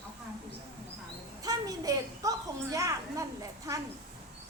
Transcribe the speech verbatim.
ถ้ามีเด็กก็คงยากนั่นแหละท่าน